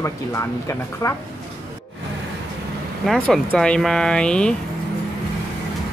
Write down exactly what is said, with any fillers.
มากินร้านนี้กันนะครับน่าสนใจไหม